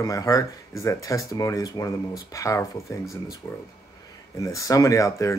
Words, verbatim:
in my heart is that testimony is one of the most powerful things in this world. And that somebody out there